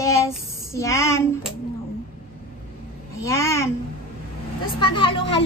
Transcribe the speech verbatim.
Yes, yan. Ayan. Tapos pag halo-halo